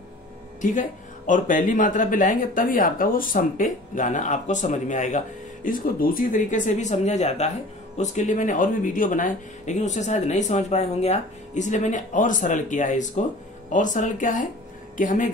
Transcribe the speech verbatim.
ठीक है, और पहली मात्रा पे लाएंगे तभी आपका वो सम पे गाना आपको समझ में आएगा। इसको दूसरी तरीके से भी समझा जाता है, उसके लिए मैंने और भी वीडियो बनाए, लेकिन उससे शायद नहीं समझ पाए होंगे आप, इसलिए मैंने और सरल किया है इसको। और सरल क्या है कि हमें